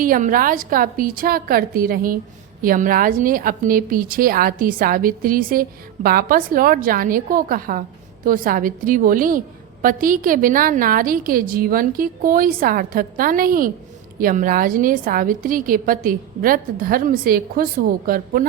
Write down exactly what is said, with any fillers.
यमराज का पीछा करती रहीं। यमराज ने अपने पीछे आती सावित्री से वापस लौट जाने को कहा तो सावित्री बोली, पति के बिना नारी के जीवन की कोई सार्थकता नहीं। यमराज ने सावित्री के पति व्रत धर्म से खुश होकर पुनः